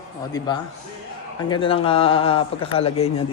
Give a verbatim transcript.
O, diba? Ang ganda ng uh, pagkakalagay niya.